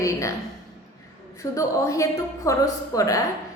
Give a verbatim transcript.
না। শুধু অহেতুক খরচ করা